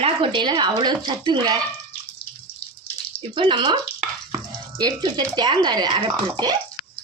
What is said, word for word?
பலாக்கொட்டையில் அவ்வளோ சத்துங்க. இப்போ நம்ம எடுத்து வச்ச தேங்காய் அரைப்பு